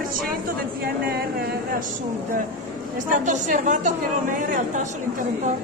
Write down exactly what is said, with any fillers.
per cento del P N R R al sud. È stato osservato che non è in realtà sull'intero importo.